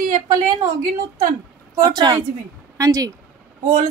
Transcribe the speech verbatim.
ये प्लेन होगी नूतन coat size में। हाँ जी। होल